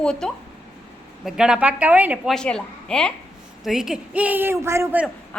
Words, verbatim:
હતું ઘણા પાક્કા હોય ને પોસેલા હે તો એ કે એ એ ઉભા રહો ઉભા રહો